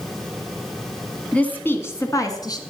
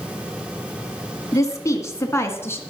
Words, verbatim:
This speech sufficed to